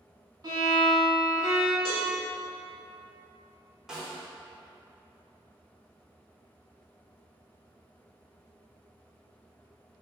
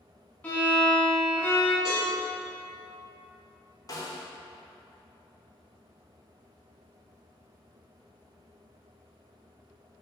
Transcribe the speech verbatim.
(no speech)